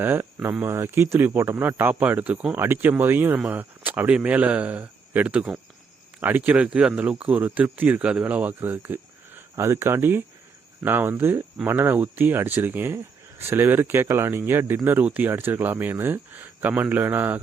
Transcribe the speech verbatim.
நம்ம கீத்துளி போட்டோம்னா டாப்பாக எடுத்துக்கும், அடிக்கும் போதையும் நம்ம அப்படியே மேலே எடுத்துக்கும். அடிக்கிறதுக்கு அந்தளவுக்கு ஒரு திருப்தி இருக்காது வேலை பார்க்குறதுக்கு. அதுக்காண்டி நான் வந்து மண்ணெண்ணெய் ஊற்றி அடிச்சிருக்கேன். சில பேர் கேட்கலாம், நீங்கள் டின்னர் ஊற்றி அடிச்சிருக்கலாமேன்னு கமெண்டில் வேணால்